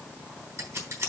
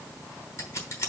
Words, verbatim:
(no speech)